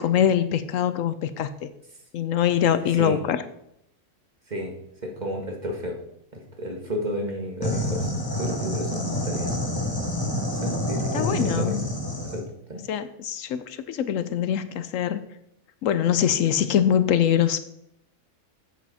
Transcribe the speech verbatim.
comer el pescado que vos pescaste y no ir a, irlo a Sí, buscar. sí, sí, es como el trofeo, el, el fruto de mi, de mi esfuerzo. Yo creo que por eso me gustaría sentir Está que me bueno. tomé. Hacer, O sí. sea, yo, yo pienso que lo tendrías que hacer. Bueno, no sé si decís que es muy peligroso.